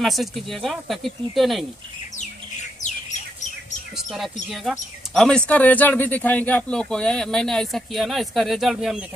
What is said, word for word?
Message कीजिएगा ताकि टूटे नहीं, इस तरह कीजिएगा। हम इसका रिजल्ट भी दिखाएंगे आप लोगों को। मैंने ऐसा किया ना, इसका रिजल्ट भी हम दिखाएंगे।